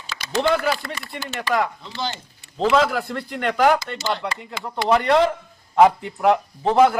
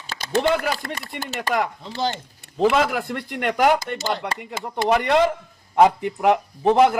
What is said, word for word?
বুবাগ্রা সিমিচির নেতা বুবাগ্রা সিমিচির নেতা এই বাদ বাকি যত ওয়ারিয়র আর ত্রিপুরা বুবাগ্রা